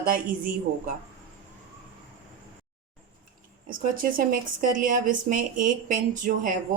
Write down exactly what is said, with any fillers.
ज़्यादा इजी होगा। इसको अच्छे से मिक्स कर लिया। अब इसमें एक पिंच जो है वो